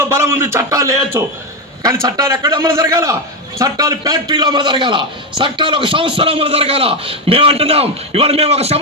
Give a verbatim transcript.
బలం ఉంది, చట్టాలు వేయచ్చు. కానీ చట్టాలు ఎక్కడ అమలు జరగాల? చట్టాలు ఫ్యాక్టరీలో అమలు జరగాల, చట్టాలు ఒక సంస్థలో అమలు జరగాల. మేము అంటున్నాం ఇవాళ మేము ఒక